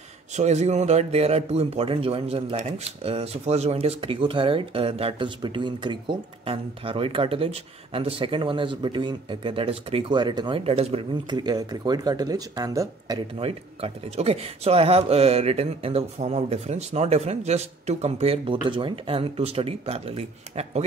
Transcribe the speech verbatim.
So as you know that there are two important joints in larynx. Uh, so first joint is cricothyroid, uh, that is between crico and thyroid cartilage, and the second one is between uh, that is cricoarytenoid, that is between cri uh, cricoid cartilage and the arytenoid cartilage. Okay, so I have uh, written in the form of difference, not difference, just to compare both the joint and to study parallelly. Okay.